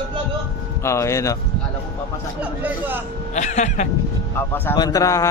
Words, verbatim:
Oh, yan o. Akala ko papasakay mo. Papasama na.